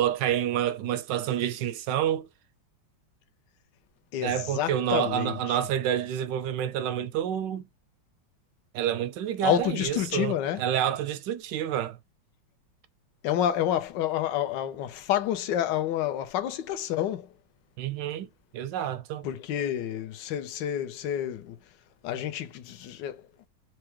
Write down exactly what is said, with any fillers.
colocar em uma, uma situação de extinção, né? Porque o no- a, no- a Exatamente. nossa ideia de desenvolvimento ela é muito, ela é muito ligada a Autodestrutiva, isso. né? Ela é autodestrutiva. É uma, é uma, uma, uma, fagoci- uma, uma fagocitação. Uhum, exato. Porque você, você, você- a gente